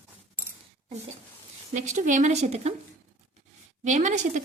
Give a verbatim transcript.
అంతే. నెక్స్ట్ వేమన శతకం. వేమన శతకం